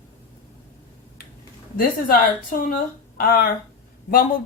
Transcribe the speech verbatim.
This is our tuna, our bumble,